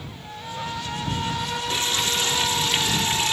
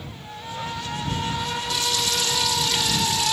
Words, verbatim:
(no speech)